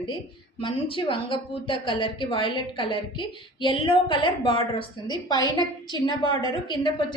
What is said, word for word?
మంచి వంగపూత కలర్ కి violet colour కి yellow కలర్ బార్డర్ వస్తుంది. పైన చిన్న బార్డర్ కిందకి